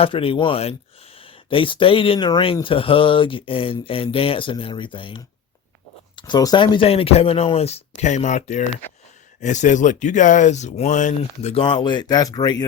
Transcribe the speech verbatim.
after they won, they stayed in the ring to hug and, and dance and everything. So Sami Zayn and Kevin Owens came out there and says, look, you guys won the gauntlet. That's great. You know,